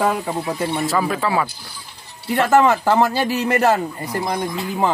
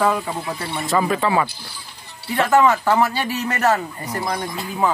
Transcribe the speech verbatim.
Kabupaten Mandailing. Sampai tamat? Tidak tamat, tamatnya di Medan, S M A Negeri lima.